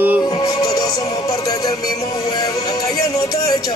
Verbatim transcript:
Todos somos parte del mismo juego. La calle no está hecha